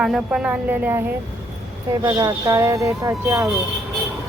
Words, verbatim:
पानं पण आणलेले आहेत. हे बघा, काळ्या देठाचे आळू.